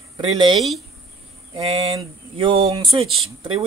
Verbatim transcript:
relay, and yung switch, three